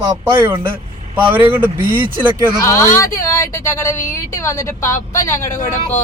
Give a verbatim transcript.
പപ്പായും ഉണ്ട്. അപ്പൊ അവരെ കൊണ്ട് ബീച്ചിലൊക്കെ ഒന്ന് പോയി. ആദ്യമായിട്ട് ഞങ്ങള് വീട്ടിൽ വന്നിട്ട് പപ്പ ഞങ്ങളുടെ കൂടെ